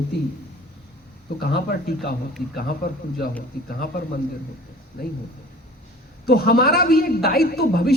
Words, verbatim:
होती तो कहां पर टीका होती, कहां पर पूजा होती, कहां पर मंदिर होते? नहीं होते। तो हमारा भी एक दायित्व तो भविष्य